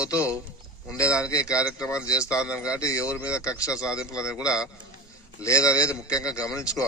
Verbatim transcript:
ఉండేదానికి ఈ కార్యక్రమాన్ని చేస్తా ఉన్నాం కాబట్టి ఎవరి మీద కక్ష సాధింపులు అనేది కూడా లేదనేది ముఖ్యంగా గమనించుకోవాలి.